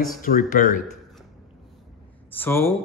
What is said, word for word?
to repair it. So